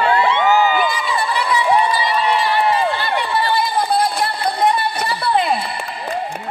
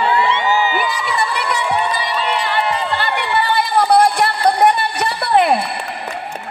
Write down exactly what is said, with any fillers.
kita berikan tepuk tangan atas pengantin Barawai yang membawa jam bendera jambore.